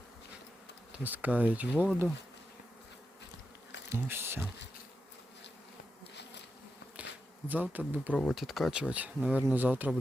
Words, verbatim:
Тискають воду і все. Завтра буду пробувати відкачувати. Наверное, завтра буду